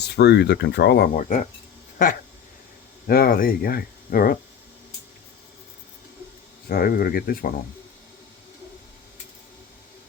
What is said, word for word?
through the control arm like that. Ha! Oh, there you go. All right. So we've got to get this one on.